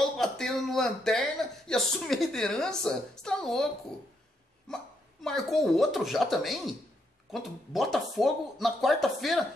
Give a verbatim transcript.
batendo no lanterna e assume a liderança? Você tá louco? Mar- marcou o outro já também? Quanto Botafogo na quarta-feira